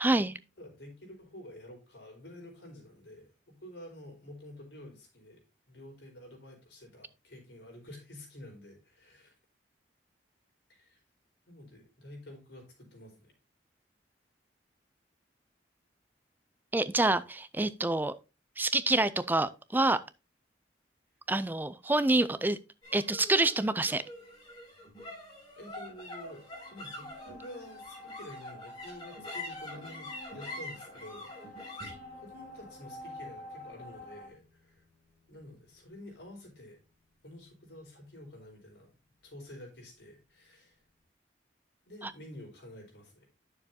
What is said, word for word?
はい。だからできる方がやろうかぐらいの感じなんで、僕があの、もともと料理好きで、料亭でアルバイトしてた経験があるぐらい好きなんで、なので、大体僕が作ってますね。え、じゃあ、えっと、好き嫌いとかは、あの、本人、え、えっと、作る人任せ。えっと、まあ、僕が好き嫌いないのは僕が作るためにやったんですけど、子供たちの好き嫌いが結構あるので、なので、それに合わせて、この食材は避けようかなみたいな調整だけして、で、あ、メニューを考えてますね。